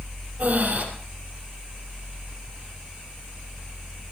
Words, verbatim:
(no speech)